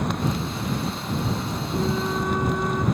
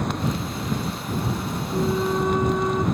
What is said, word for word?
(no speech)